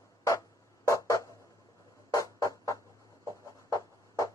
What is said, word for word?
(no speech)